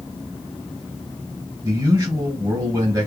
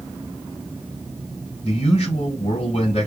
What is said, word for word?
The usual whirlwind